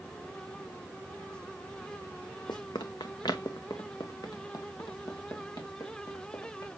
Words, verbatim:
(no speech)